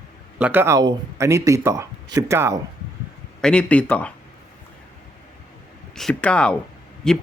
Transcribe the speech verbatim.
แล้วก็เอาอันนี้ตีต่อสิบเก้าไอ้นี่ตีต่อสิบเก้า